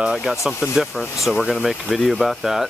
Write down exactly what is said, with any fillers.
Uh, got something different, so we're gonna make a video about that.